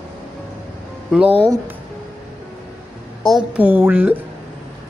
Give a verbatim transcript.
lampe, ampoule.